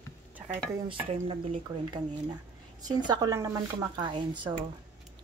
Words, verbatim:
Tsaka ito yung shrimp na bili ko rin kanina. Since ako lang naman kumakain, so